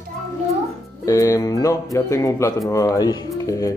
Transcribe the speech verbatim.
Eh, no, ya tengo un plátano ahí que